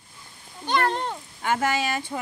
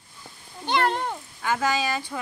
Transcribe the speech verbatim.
आधा यहाँ छोड़